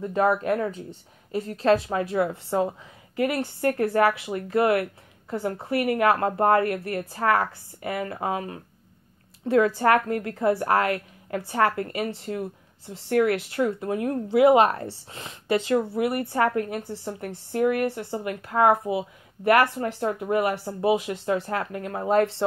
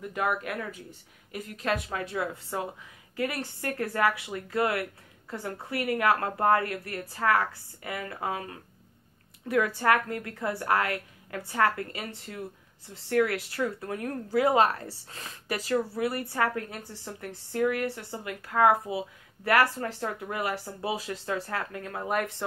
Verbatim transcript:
the dark energies, if you catch my drift. So getting sick is actually good because I'm cleaning out my body of the attacks, and um, they're attacking me because I am tapping into some serious truth. And when you realize that you're really tapping into something serious or something powerful, that's when I start to realize some bullshit starts happening in my life. So